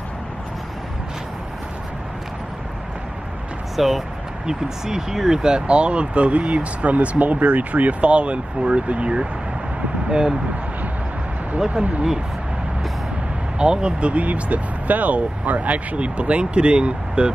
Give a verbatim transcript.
So you can see here that all of the leaves from this mulberry tree have fallen for the year. And look underneath. All of the leaves that fell are actually blanketing the